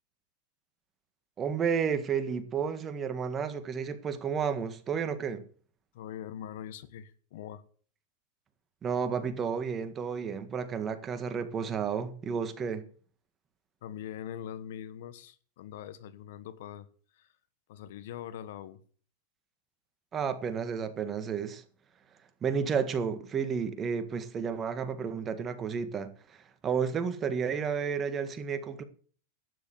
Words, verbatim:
Hombre, Feliponcio, mi hermanazo, ¿qué se dice? Pues, ¿cómo vamos? ¿Todo bien o qué? Oye, hermano, ¿y eso qué? ¿Cómo va? No, papi, todo bien, todo bien. Por acá en la casa reposado. ¿Y vos qué? También en las mismas. Andaba desayunando para salir ya ahora a la U. Ah, apenas es, apenas es. Vení, chacho, Fili, eh, pues te llamaba acá para preguntarte una cosita. ¿A vos te gustaría ir a ver allá al cine con Cla-